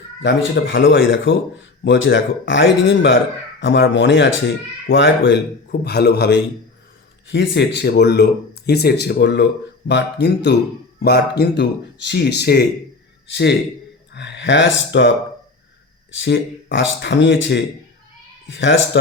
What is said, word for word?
আমি সেটা ভালোভাবে দেখো বলছে, দেখো আই রিমেম্বার, আমার মনে আছে, কোয়াইট ওয়েল, খুব ভালোভাবেই। হি সেড, সে বলল, হি সেড সে বলল, বাট কিন্তু, বাট কিন্তু, C say say has stop, সে আজ থামিয়েছে, হ্যাজ